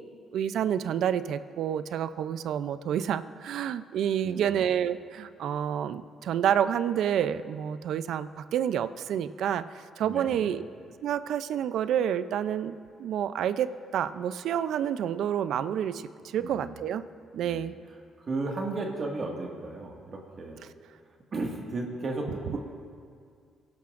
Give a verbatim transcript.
의사는 전달이 됐고 제가 거기서 뭐 더 이상 이 의견을 어 전달하고 한들 뭐 더 이상 바뀌는 게 없으니까 네. 저분이 생각하시는 거를 일단은 뭐 '알겠다.' 뭐 수용하는 정도로 마무리를 지 지을 것 네. 같아요. 네. 그 한계점이 어딜까요? 이렇게 드 계속 듣고